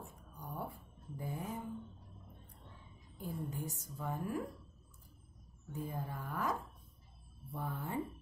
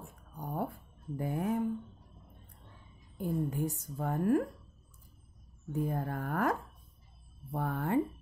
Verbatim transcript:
of them. In this one, there are one,